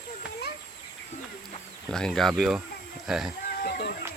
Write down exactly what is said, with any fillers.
Laking gabi oh.